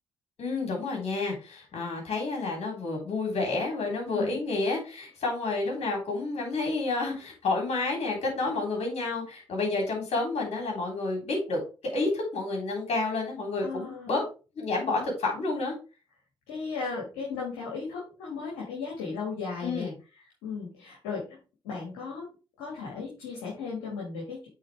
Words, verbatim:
Ừm, đúng rồi nha. À, thấy á là nó vừa vui vẻ và nó vừa ý nghĩa, xong rồi lúc nào cũng cảm thấy, ơ, thoải mái nè, kết nối mọi người với nhau. Rồi bây giờ trong xóm mình á là mọi người biết được cái ý thức mọi người nâng cao lên á, mọi người cũng Ờ. bớt giảm bỏ thực phẩm luôn nữa. Cái, a, cái nâng cao ý thức nó mới là cái giá trị lâu dài nè. Ừm. Ừm, rồi bạn có có thể chia sẻ thêm cho mình về cái chuyện